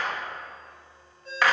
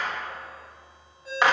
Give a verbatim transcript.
(no speech)